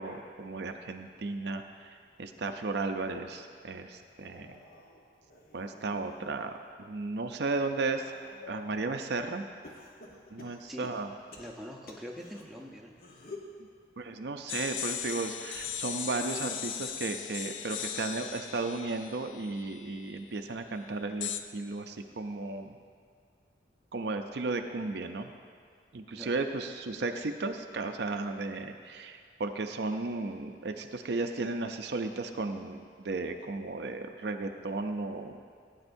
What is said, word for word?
como de Argentina, está Flor Álvarez, este, o esta otra, no sé de dónde es, María Becerra, no es, sí, uh, la conozco, creo que es de Colombia, ¿no? Pues no sé, por eso digo, son varios artistas que, que pero que se han estado uniendo y, y empiezan a cantar el estilo así como, como el estilo de cumbia, ¿no? Inclusive pues sus éxitos, o sea, de, porque son éxitos que ellas tienen así solitas con, de, como de reggaetón o